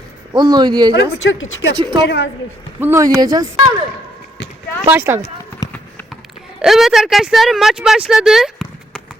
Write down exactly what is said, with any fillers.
Onunla oynayacağız. Oğlum bu çok küçük. Küçük top. Bununla oynayacağız. Başladı. Evet arkadaşlar maç başladı.